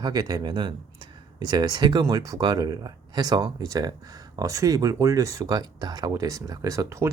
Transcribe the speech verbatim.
하게 되면은 이제 세금을 부과를 해서 이제 어, 수입을 올릴 수가 있다라고 되어 있습니다. 그래서 토지